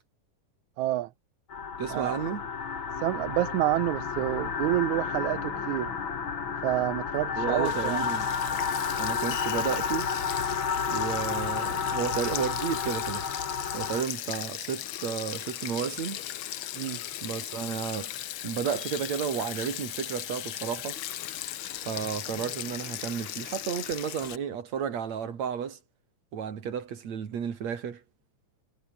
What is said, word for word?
اه. تسمع آه، عنه؟ سم... بسمع عنه، بس هو بيقولوا اللي هو حلقاته كتير، فما اتفرجتش هو عليه اه بصراحة. تقريبا انا كنت بدأته، وهو تقريبا هو كبير كده كده، هو تقريبا بتاع ست ست مواسم. مم. بس انا بدأت كده كده وعجبتني الفكرة بتاعته الصراحة، فقررت ان انا هكمل فيه. حتى ممكن مثلا ايه اتفرج على اربعة بس، وبعد كده افكس للاتنين اللي في الاخر.